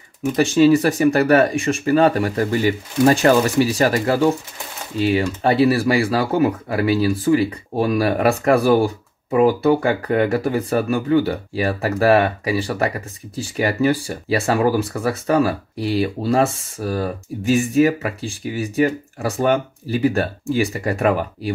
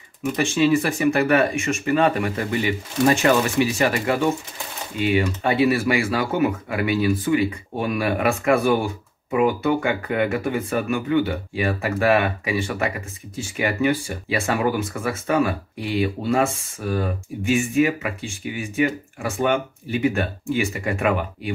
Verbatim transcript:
Ну, точнее, не совсем тогда еще шпинатом. Это были начало восьмидесятых годов. И один из моих знакомых, армянин Цурик, он рассказывал про то, как готовится одно блюдо. Я тогда, конечно, так это скептически отнесся. Я сам родом с Казахстана, и у нас э, везде, практически везде росла лебеда. Есть такая трава. И